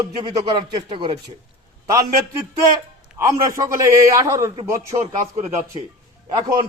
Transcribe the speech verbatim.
উজ্জীবিত করার চেষ্টা করেছে। তার নেতৃত্বে আমরা সকলে এই আঠারোটি বছর কাজ করে যাচ্ছি। এখন